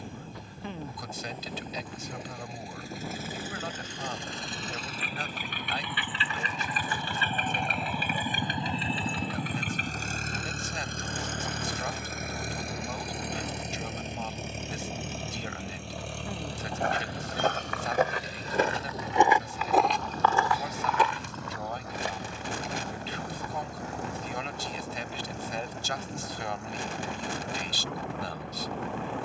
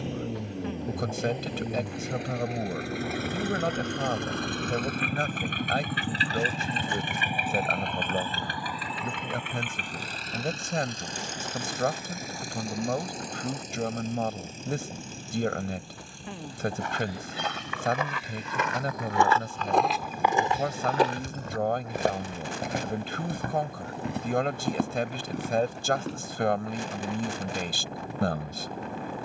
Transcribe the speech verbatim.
who consented to act as her paramour. If you were not a father, there would be nothing I could do to goad you with, said Anatole bluntly, looking up pensively. And that sentence is constructed from the most approved German model. Listen, dear Annette, said the prince, suddenly taking Anna Pavlovna's hand, for some reason drawing his own in. When truth conquered, theology established itself just as firmly on a new foundation. Knowledge.